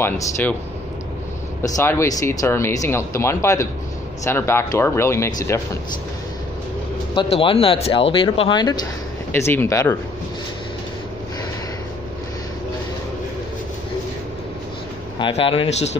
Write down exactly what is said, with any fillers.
ones too. The sideways seats are amazing. The one by the center back door really makes a difference. But the one that's elevated behind it is even better. I've had it, and it's just a